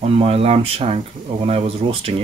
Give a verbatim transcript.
on my lamb shank when I was roasting it.